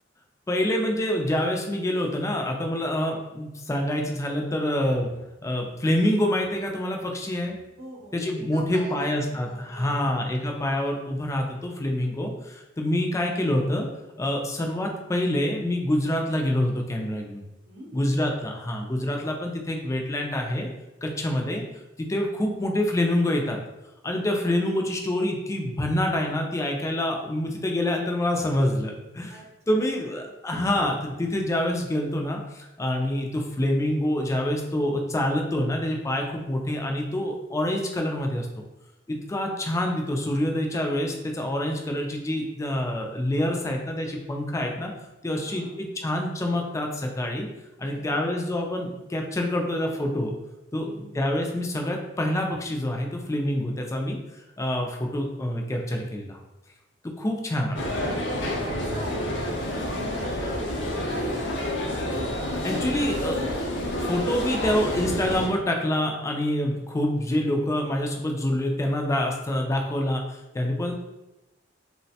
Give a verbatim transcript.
पहिले म्हणजे ज्यावेळेस मी गेलो होतो ना, आता मला अ, सांगायचं झालं तर अ, अ, फ्लेमिंगो माहिती आहे का तुम्हाला पक्षी आहे? हो, हो. त्याचे एकदम मोठे पाय व्हाईट-व्हाईट असतात. असतात. हां, एका पायावर उभा राहतो तो फ्लेमिंगो. तर मी काय केलं होतं अ, सर्वात पहिले मी गुजरातला गेलो होतो कॅमेरा घेऊन. हं. गुजरातला हां, गुजरातला पण तिथे एक वेटलँड आहे कच्छमध्ये. तिथे खूप मोठे फ्लेमिंगो येतात आणि त्या फ्लेमिंगोची स्टोरी इतकी भन्नाट आहे ना, ती ऐकायला मी तिथे गेल्यानंतर मला समजलं. तर मी अच्छा. हां, तर तिथे ज्यावेळेस गेलतो ना आणि तो फ्लेमिंगो ज्यावेळेस तो चालतो ना, त्याचे पाय खूप मोठे आणि तो ऑरेंज कलरमध्ये असतो. इतका छान दिसतो सूर्योदयाच्या वेळेस त्याचा ऑरेंज कलरची जी अ, लेयर्स आहेत ना, त्याचे पंख आहेत ना, ते अशी हां. इतकी छान चमकतात सकाळी आणि त्यावेळेस जो आपण कॅप्चर करतो त्याचा फोटो, तो त्यावेळेस मी सगळ्यात पहिला पक्षी जो आहे तो फ्लेमिंगो त्याचा मी अ, फोटो अ, कॅप्चर केलेला. तो खूप छान वाटतं. ॲक्चुअली अ, फोटो मी त्या Instagramवर टाकला आणि खूप जे लोकं माझ्यासोबत जुळले त्यांना दा स दाखवला. त्यांनी पण